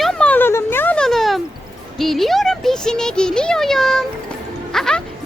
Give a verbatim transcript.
mı alalım? Ne alalım? Geliyorum peşine, geliyorum. Aa,